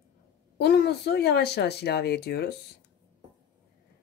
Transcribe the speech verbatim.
Unumuzu yavaş yavaş ilave ediyoruz.